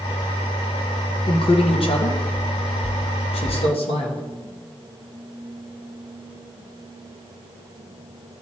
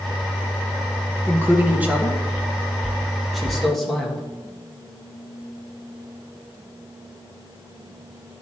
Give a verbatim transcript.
Including each other? She still smiled.